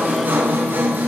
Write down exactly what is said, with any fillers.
(no speech)